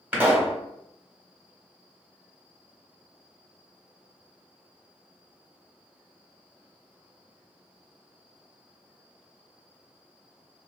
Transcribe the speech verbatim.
(no speech)